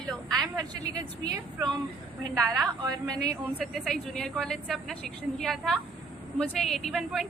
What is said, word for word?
Hello, I am हर्षली Gajbhiye from Bhandara और मैंने ओम सत्य Sai junior college से अपना शिक्षण लिया था। मुझे इक्यासी पॉइंट